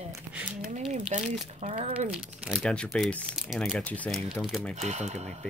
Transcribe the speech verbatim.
You made me bend these cards. I got your face, and I got you saying, don't get my face, don't get my face.